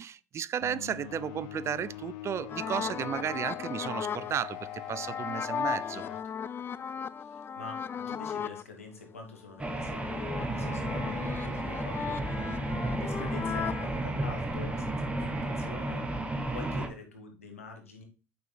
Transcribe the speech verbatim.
di scadenza che devo completare il tutto, di cose che magari anche mi sono scordato perché è passato un mese e mezzo. Ma chi decide le scadenze e quanto sono realistiche? Nel senso, quando critichi che le scadenze arrivano dall'alto senza pianificazione, puoi chiedere tu dei margini?